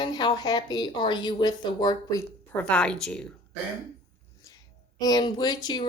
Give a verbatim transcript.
And how happy are you with the work we provide you? ten. And would you